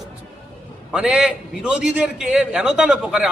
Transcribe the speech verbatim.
মানে বিরোধীদেরকে হেনতান প্রকারে